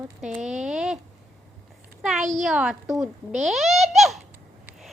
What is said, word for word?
Teh sayur tuh deh.